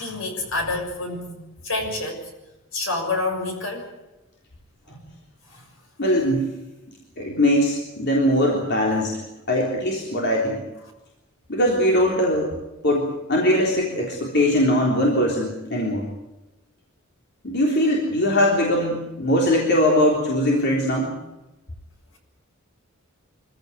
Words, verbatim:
makes adulthood friendships stronger or weaker? Well, it makes them more balanced. I, at least what I think. Because we don't uh, put unrealistic expectation on one person anymore. Do you feel you have become more selective about choosing friends now?